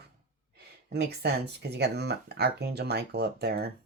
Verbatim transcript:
It makes sense because you got Archangel Michael up there.